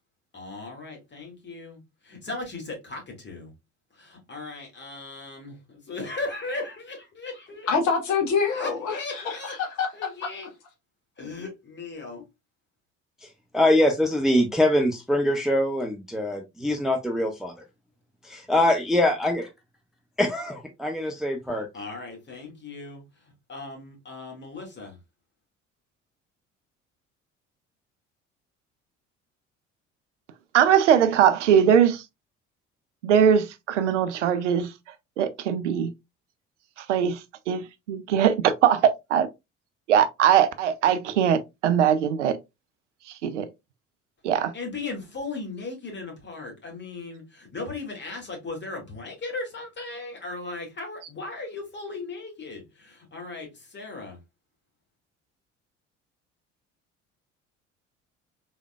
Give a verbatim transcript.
All right, thank you. It sounded like she said cockatoo. All right, um. I thought so too. Neil. Uh, yes, this is the Kevin Springer show, and uh, he's not the real father. Uh, yeah, I'm, I'm going to say Park. All right, thank you. Um, uh, Melissa. I'm going to say the cop too. There's, there's criminal charges that can be placed if you get caught. I, yeah, I, I, I can't imagine that she did. Yeah. And being fully naked in a park. I mean, nobody even asked, like, was there a blanket or something? Or, like, how? Are, why are you fully naked? All right, Sarah.